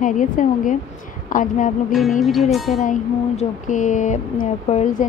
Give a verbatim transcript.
खैरियत से होंगे। आज मैं आप लोगों के लिए नई वीडियो लेकर आई हूँ जो कि पर्ल्स